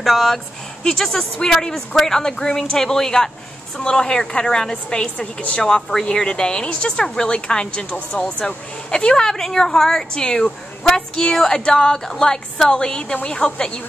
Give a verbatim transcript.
dogs. He's just a sweetheart. He was great on the grooming table. He got some little hair cut around his face so he could show off for you here today. And he's just a really kind, gentle soul. So if you have it in your heart to rescue a dog like Sully, then we hope that you